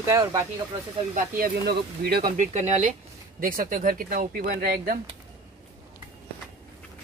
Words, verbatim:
है और बाकी का प्रोसेस अभी बाकी है। अभी हम लोग वीडियो कंप्लीट करने वाले। देख सकते हो घर कितना ओपी बन रहा है एकदम।